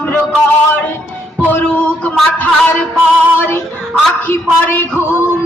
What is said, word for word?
পড়ুক মাথার পর আখি পরে ঘুম।